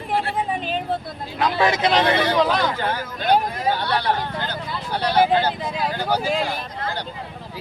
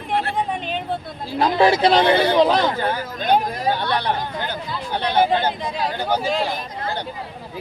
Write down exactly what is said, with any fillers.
ನಾನು ಹೇಳ್ಬೋದು ನಮ್ಮ ಬೇಡಿಕೆ ನಾವು ಹೇಳಿದ್ವಲ್ಲ ಅವ್ರಿಗೂ ಹೇಳಿ